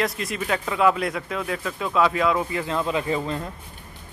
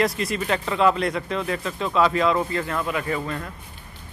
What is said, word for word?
किसी भी ट्रैक्टर का आप ले सकते हो। देख सकते हो काफ़ी आर ओ पी एस यहाँ पर रखे हुए हैं।